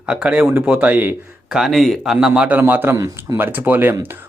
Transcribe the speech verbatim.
అక్కడే ఉండిపోతాయి. కానీ అన్న మాటలు మాత్రం మర్చిపోలేం.